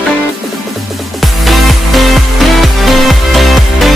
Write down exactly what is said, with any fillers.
(no speech)